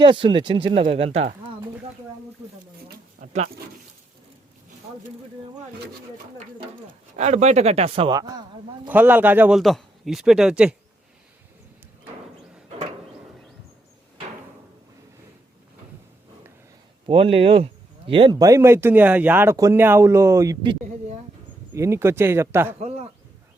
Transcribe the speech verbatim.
చేస్తుంది చిన్న చిన్నగా గంతా అట్లా ఆడ బయట కట్టేస్తావా కొల్లాలి కాజా బోల్తో ఇసిపెట్టే వచ్చే ఓన్లీ ఏం భయం అవుతుంది ఆడ కొన్ని ఆవులు ఇప్పి ఎన్నికి వచ్చాయి చెప్తా